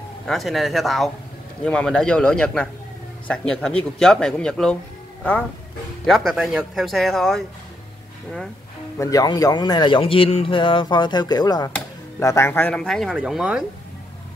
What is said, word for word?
Đó, xe này là xe tàu nhưng mà mình đã vô lửa Nhật nè, sạc Nhật, thậm chí cục chớp này cũng Nhật luôn. Đó, gấp cà tê Nhật theo xe thôi. Đó. Mình dọn dọn này là dọn zin theo kiểu là là tàn phai năm tháng chứ không phải là dọn mới.